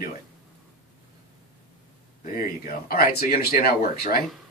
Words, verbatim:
do it. There you go. All right, so you understand how it works, right?